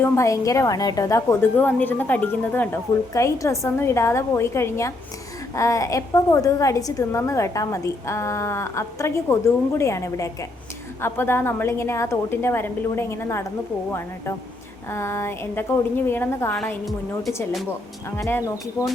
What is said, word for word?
ഭയങ്കരമാണ് കേട്ടോ. അതാ കൊതുക് വന്നിരുന്ന് കടിക്കുന്നത് കണ്ടോ. ഫുൾ കൈ ഡ്രസ്സൊന്നും ഇടാതെ പോയി കഴിഞ്ഞാൽ എപ്പോൾ കൊതുക് കടിച്ച് തിന്നെന്ന് കേട്ടാൽ മതി. അത്രയ്ക്ക് കൊതുകും കൂടിയാണ് ഇവിടെയൊക്കെ. അപ്പോൾ അതാ നമ്മളിങ്ങനെ ആ തോട്ടിൻ്റെ വരമ്പിലൂടെ ഇങ്ങനെ നടന്നു പോവുകയാണ് കേട്ടോ. എന്തൊക്കെ ഒടിഞ്ഞു വീണെന്ന് കാണാം ഇനി മുന്നോട്ട് ചെല്ലുമ്പോൾ. അങ്ങനെ നോക്കിക്കൊണ്ട്